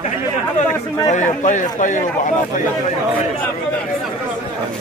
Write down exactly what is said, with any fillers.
طيب طيب طيب طيب